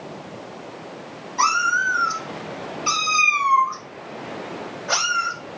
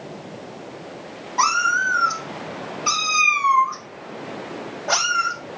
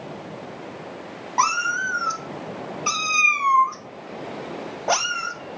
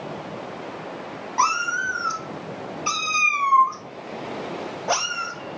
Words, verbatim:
(no speech)